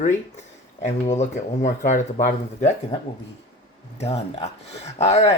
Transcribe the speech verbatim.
three, and we will look at one more card at the bottom of the deck, and that will be done. All right.